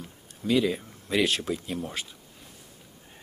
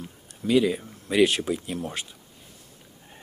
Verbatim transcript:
мире речи быть не может.